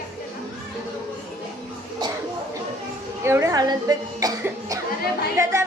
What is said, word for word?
एवढे हालत